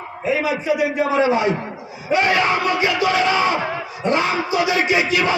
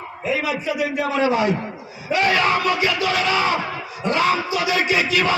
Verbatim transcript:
এই বাচ্চাদের যে আমারে ভাই, এই আমাকে ধরে রাম তোদেরকে কি